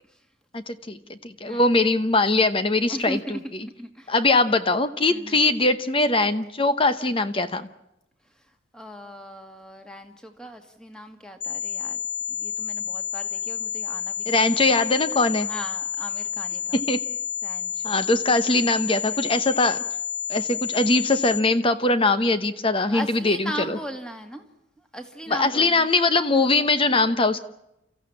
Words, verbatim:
अच्छा ठीक है ठीक है, वो हाँ। मेरी मान लिया मैंने, मेरी स्ट्राइक टूट गई। अभी आप बताओ कि थ्री हम्म, इडियट्स में रैंचो का असली नाम क्या था? अ, रैंचो का असली नाम क्या था? अरे यार, ये तो मैंने बहुत बार देखी और मुझे आना भी चाहिए। रैंचो याद है ना कौन है? हाँ, आमिर खान ही था। रैंचो। हाँ तो उसका असली नाम क्या था? कुछ ऐसा था, ऐसे कुछ अजीब सा सरनेम था, पूरा नाम ही अजीब सा था, हिंट भी दे असली रही हूँ नाम चलो। बोलना है ना? असली ब- नाम असली बोलना नाम है। नहीं, मतलब मूवी में जो नाम था उसका।